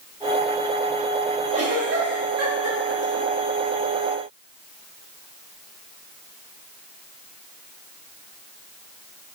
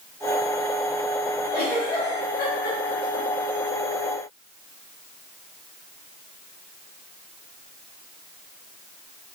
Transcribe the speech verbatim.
(no speech)